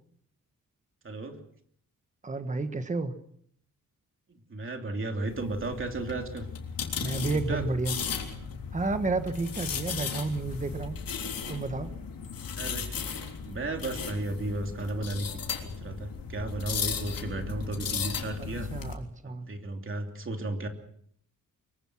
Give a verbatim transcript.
Hello. और भाई कैसे हो? मैं बढ़िया भाई, तुम बताओ क्या चल रहा है आजकल। मैं भी ठीक एकदम ठाक। बढ़िया। हाँ, मेरा तो ठीक ठाक ही है, बैठा हूँ न्यूज़ देख रहा हूँ। तुम बताओ। अरे, मैं बस भाई अभी बस खाना बनाने की सोच रहा था, क्या बनाऊँ वही सोच के बैठा हूँ, तो अभी टीवी स्टार्ट किया। अच्छा अच्छा। देख रहा हूँ क्या सोच रहा हूँ क्या।